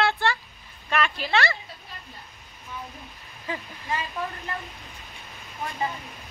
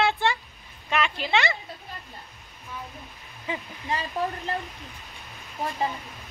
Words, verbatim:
काकी ना नाही पावडर लावली की